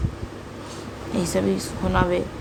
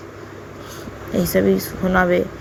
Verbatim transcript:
এইসবই শোনাবে।